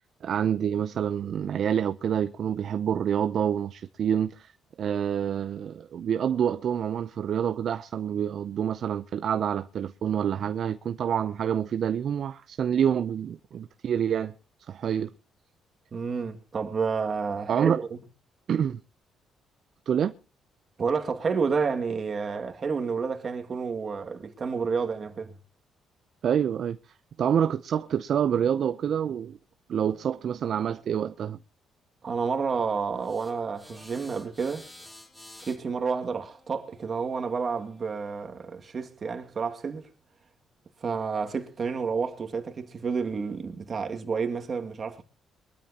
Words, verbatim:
عندي مثلا عيالي أو كده بيكونوا بيحبوا الرياضة ونشيطين. آه، بيقضوا وقتهم عموما في الرياضة وكده أحسن ما بيقضوا مثلا في القعدة على التليفون ولا حاجة. هيكون طبعا حاجة مفيدة ليهم وأحسن ليهم بكتير يعني صحية. امم طب آه، عمر حلو. قلت له إيه؟ بقول لك طب حلو ده يعني، آه، حلو ان ولادك يعني يكونوا آه، بيهتموا بالرياضه يعني وكده. أيوه أيوه. أنت عمرك اتصبت بسبب الرياضة وكده؟ ولو اتصبت مثلا عملت إيه وقتها؟ انا مره وانا في الجيم قبل كده، كتفي مره واحده راح طق كده، هو وانا بلعب آه، شيست يعني، كنت بلعب صدر. فسبت التمرين وروحت، وساعتها كتفي فضل بتاع اسبوعين مثلا مش عارف